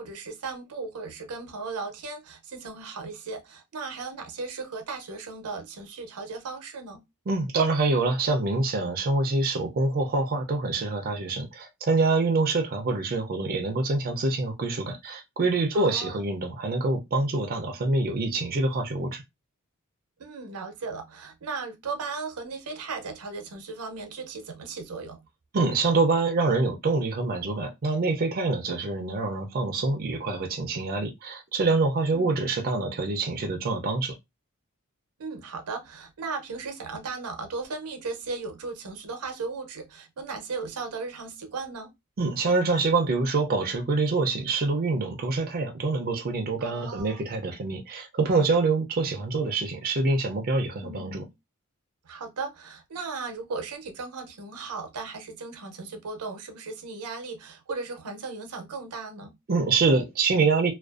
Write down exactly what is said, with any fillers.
或者是散步，或者是跟朋友聊天，心情会好一些。那还有哪些适合大学生的情绪调节方式呢？嗯，当然还有了，像冥想、深呼吸、手工或画画都很适合大学生。参加运动社团或者志愿活动也能够增强自信和归属感。规律作息和哦，运动还能够帮助大脑分泌有益情绪的化学物质。嗯，了解了。那多巴胺和内啡肽在调节情绪方面具体怎么起作用？嗯，像多巴胺让人有动力和满足感，那内啡肽呢，则是能让人放松、愉快和减轻压力。这两种化学物质是大脑调节情绪的重要帮手。嗯，好的。那平时想让大脑啊多分泌这些有助情绪的化学物质，有哪些有效的日常习惯呢？嗯，像日常习惯，比如说保持规律作息、适度运动、多晒太阳，都能够促进多巴胺和内啡哦，肽的分泌。和朋友交流，做喜欢做的事情，设定小目标也很有帮助。好的。那如果身体状况挺好，但还是经常情绪波动，是不是心理压力或者是环境影响更大呢？嗯，是的，心理压力。